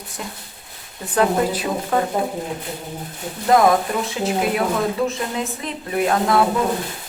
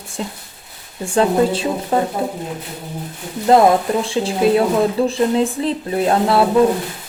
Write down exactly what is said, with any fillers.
Запечу картоплю. Да, трошечки його дуже не зліплюю, а наоборот,